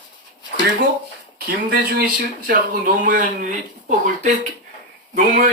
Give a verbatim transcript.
그리고 김대중이 시작하고 노무현이 뽑을 때 노무현